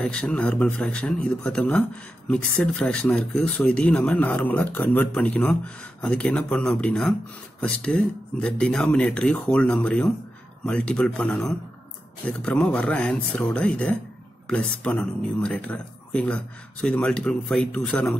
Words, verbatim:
fraction, normal fraction. இது பார்த்தோம்னா mixed fraction இருக்கு. So இதையும் நம்ம நார்மலா கன்வர்ட் பண்ணிக்கணும். அதுக்கு என்ன பண்ணணும் அப்படின்னா first இந்த denominator whole numberையும் மல்டிபிள் பண்ணணும். அதுக்கு அப்புறமா வர்ற ஆன்சரோட இத பிளஸ் பண்ணணும் நியூமரேட்டரை. ஓகேங்களா? சோ இது மல்டிபிள் five twos are நமக்கு